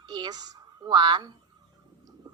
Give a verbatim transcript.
is one